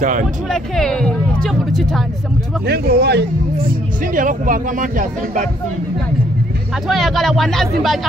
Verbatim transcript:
Mutuleke ekyokudu kitandise mutubaku. Nengo wayi sindi abakubaka amanti azimba. Atwayagala wana azimba